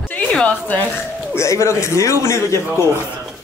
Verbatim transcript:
Zenuwachtig. Ja, ik ben ook echt heel benieuwd wat je hebt gekocht.